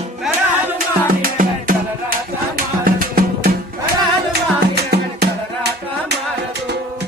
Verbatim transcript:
తరాలు మారిన గాని తలరాత మారదు. తరాలు మారిన గాని తలరాత మారదు.